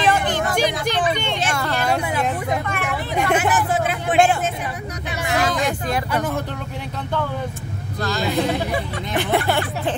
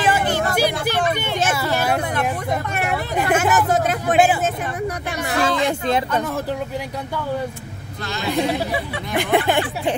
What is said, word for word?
Sí, sí, sí. Ah, me la puse para mí, para nosotras, por eso se nos nota más. Sí, es cierto. A nosotros lo hubiera encantado eso. Sí.